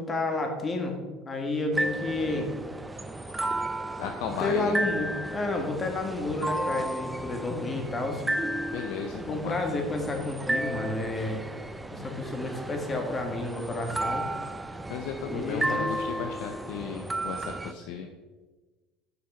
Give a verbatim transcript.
tá latindo, aí eu tenho que botar ele lá no muro. É, não, botar ele lá no muro, né? Pra ele poder dormir e tal. Beleza. Foi um prazer conversar contigo, mano. É uma pessoa muito especial pra mim no meu coração. Mas eu também, eu gostei bastante de conversar com você.